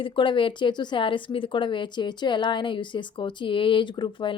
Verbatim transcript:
ఇది కూడా వేర్ చేయొచ్చు, శారీస్ మీద కూడా వేర్ చేయొచ్చు, ఎలా అయినా యూస్ చేసుకోవచ్చు. ఏ ఏజ్ గ్రూప్